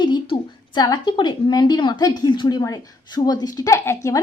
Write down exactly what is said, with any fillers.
ঋতু চালাকি করে ম্যান্ডির মাথায় ঢিল ছুঁড়ে মারে। শুভ দৃষ্টিটা একেবারে